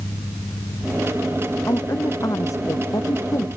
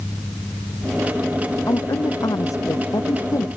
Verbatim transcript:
I was only honest with every penny